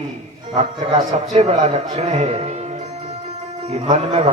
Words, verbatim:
भक्त का सबसे बड़ा लक्षण है कि मन में